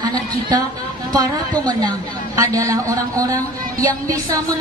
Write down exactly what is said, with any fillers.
Anak kita, para pemenang adalah orang-orang yang bisa